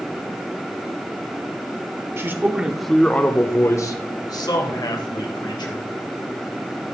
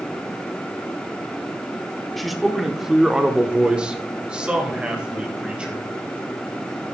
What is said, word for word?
She spoke in a clear, audible voice. Some half-flute creature.